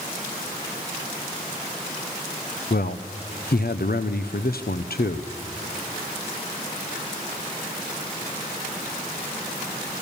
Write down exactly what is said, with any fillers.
Well, he had the remedy for this one too.